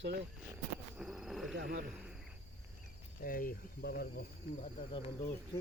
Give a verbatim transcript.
আসলে এটা আমার এই বাবার দাদা বন্ধুবস্তু।